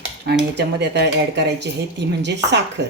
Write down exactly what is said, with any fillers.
आणि याच्यामध्ये आता ॲड करायची आहे ती म्हणजे साखर.